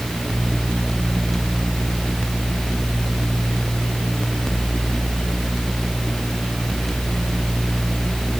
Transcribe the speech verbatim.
(no speech)